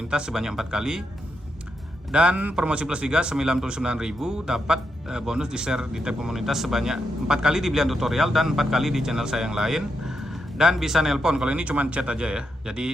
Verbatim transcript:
Lintas sebanyak empat kali. Dan promosi plus tiga sembilan puluh sembilan ribu dapat uh, bonus di share di tab komunitas sebanyak empat kali di Brilliant Tutorial dan empat kali di channel saya yang lain. Dan bisa nelpon, kalau ini cuma chat aja ya. Jadi